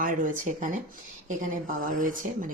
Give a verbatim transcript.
আর রয়েছে এখানে এখানে বাবা রয়েছে, মানে